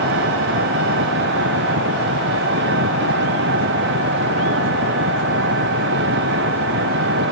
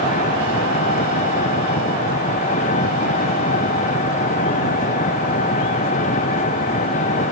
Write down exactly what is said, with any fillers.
(no speech)